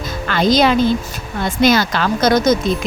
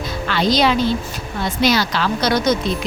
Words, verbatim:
आई आणि स्नेहा काम करत होती